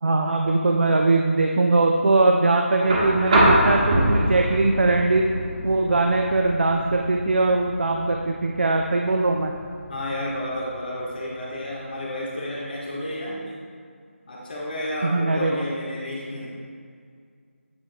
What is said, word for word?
हाँ, हाँ, बिल्कुल मैं अभी देखूँगा उसको और ध्यान रखें कि मैंने देखा है तो उसमें जैकलीन फर्नांडीज़ वो गाने पर डांस करती थी और वो काम करती थी, क्या सही बोल रहा हूँ मैं? हाँ यार, बराबर बराबर सही बात है यार। हमारी वाइफ तो यार मैच हो गई यार। अच्छा हो गया यार, आपको कॉल अरे किया वाह! मैंने भी